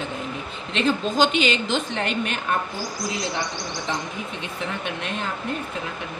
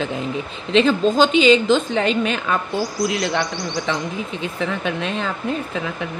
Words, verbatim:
लगाएंगे। देखिए बहुत ही एक दो सिलाई में आपको पूरी लगाकर मैं बताऊंगी कि किस तरह करना है, आपने इस तरह करना है।